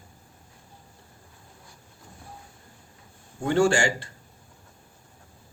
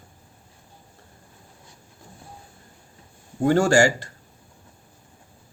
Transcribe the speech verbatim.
We know that